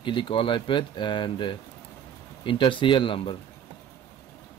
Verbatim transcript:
Click all iPad and uh, enter serial number.